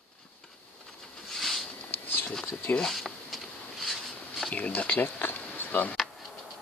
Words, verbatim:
Let's fix it here. You hear the click? It's done.